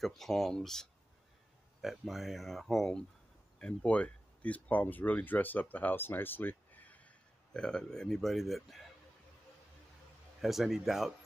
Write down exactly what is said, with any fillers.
of palms at my uh, home, and boy, these palms really dress up the house nicely. Uh, anybody that has any doubt